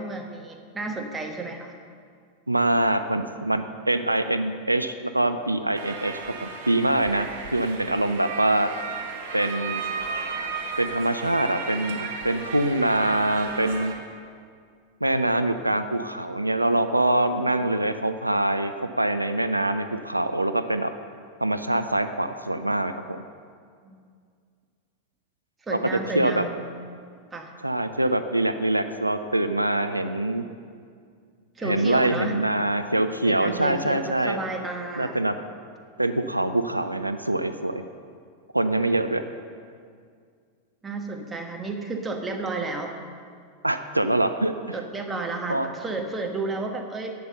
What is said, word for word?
เมืองนี้น่าสนใจใช่ไหมคะมากมันเป็นไตเป็น H แล้วก็ P I N ดีมากเลยนะคือเป็นอารมณ์แบบว่าเป็นเป็นธรรมชาติเป็นเป็นทุ่งนาเป็นแม่น้ำอยู่กลางภูเขาอย่างเงี้ยแล้วเราก็นั่งเรือเล็กพายเข้าไปในแม่น้ำในภูเขาแล้วก็เป็นแบบธรรมชาติชายฝั่งสวยมากสวยงามสวยงามค่ะใช่เที่ยวแบบรีแลกซ์รีแลกซ์เราตื่นมาเห็นเขียวเขียวเนาะเขียวเขียวเห็นนะเขียวเขียวแบบสบายตาก็จะแบบเป็นภูเขาภูเขาเลยนะสวยสวยคนยังไม่เยอะเลยน่าสนใจค่ะนี่คือจดเรียบร้อยแล้วจดแล้วหรอจดเรียบร้อยแล้วค่ะเสิร์ชเสิร์ชดูแล้วว่าแบบเอ้ย